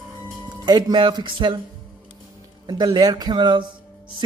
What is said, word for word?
eight megapixel, and the layer cameras